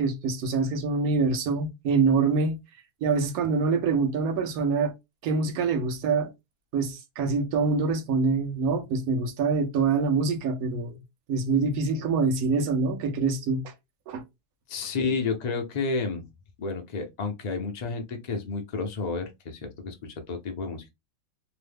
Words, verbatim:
pues tú sabes que es un universo enorme y a veces cuando uno le pregunta a una persona qué música le gusta, pues casi todo el mundo responde, no, pues me gusta de toda la música, pero es muy difícil como decir eso, ¿no? ¿Qué crees tú? Sí, yo creo que, bueno, que aunque hay mucha gente que es muy crossover, que es cierto que escucha todo tipo de música,